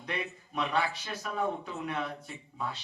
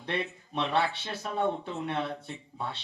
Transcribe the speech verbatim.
मग राक्षसाला उठवण्याची भाषा